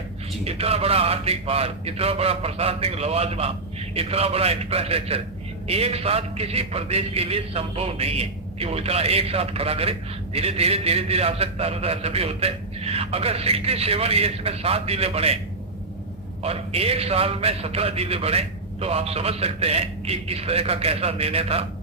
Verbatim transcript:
इतना बड़ा आर्थिक पार्क, इतना बड़ा प्रशासनिक लवाजमा, इतना बड़ा इंफ्रास्ट्रक्चर एक साथ किसी प्रदेश के लिए संभव नहीं है कि वो इतना एक साथ खड़ा करे। धीरे धीरे धीरे धीरे आवश्यकता अनुसार सभी होते हैं। अगर सड़सठ ईयर्स में सात जिले बने और एक साल में सत्रह जिले बने तो आप समझ सकते हैं कि किस तरह का कैसा निर्णय था।